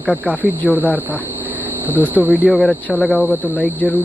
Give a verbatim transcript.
का काफ़ी ज़ोरदार था। तो दोस्तों वीडियो अगर अच्छा लगा होगा तो लाइक ज़रूर